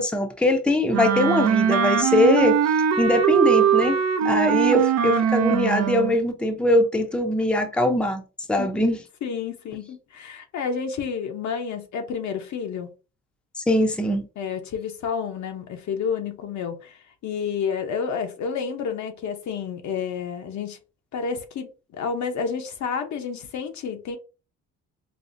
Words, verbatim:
Porque ele tem, vai ter uma vida, vai ser independente, né? Aí eu, eu fico agoniada e ao mesmo tempo eu tento me acalmar, sabe? Sim, sim. É, a gente, mãe, é primeiro filho? Sim, sim. É, eu tive só um, né? É filho único meu. E é, eu, é, eu lembro, né, que assim, é, a gente parece que ao mes- a gente sabe, a gente sente, tem